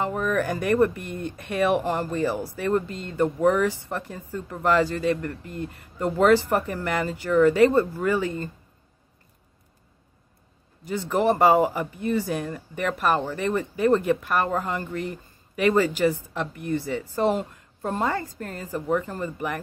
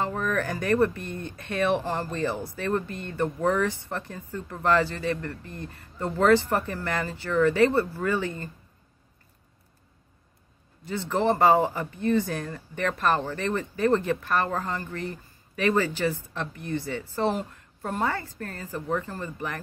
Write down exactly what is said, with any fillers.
and they would be hell on wheels. They would be the worst fucking supervisor. They would be the worst fucking manager. They would really just go about abusing their power. They would they would get power hungry. They would just abuse it. So from my experience of working with black